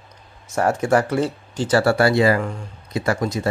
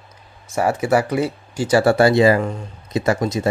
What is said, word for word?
Saat kita klik di catatan yang kita kunci tadi,